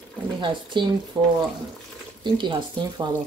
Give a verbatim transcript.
And it has steamed for, I think it has steamed for about